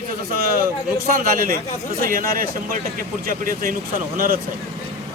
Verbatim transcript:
जसं नुकसान झालेलं आहे तसं येणाऱ्या शंभर टक्के पुढच्या पिढीचंही नुकसान होणारच आहे.